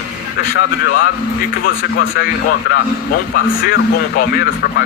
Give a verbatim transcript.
deixado de lado e que você consegue encontrar um parceiro como o Palmeiras para pagar